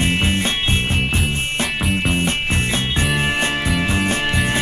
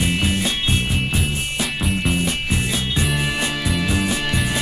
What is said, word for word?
(no speech)